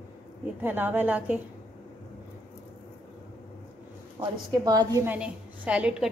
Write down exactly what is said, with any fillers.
ये फैला वैला के। और इसके बाद ये मैंने सैलेड का